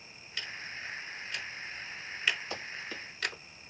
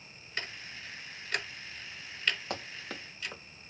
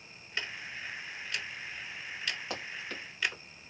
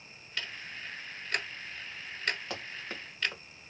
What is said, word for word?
(no speech)